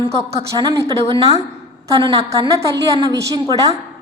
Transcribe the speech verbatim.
ఇంకొక క్షణం ఇక్కడ ఉన్నా తను నా కన్న తల్లి అన్న విషయం కూడా